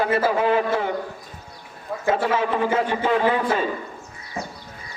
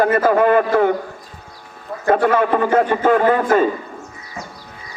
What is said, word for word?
नेता व्हावं वाटतं, त्याचं नाव तुम्ही त्या चिठ्ठीवर लिहायचंय.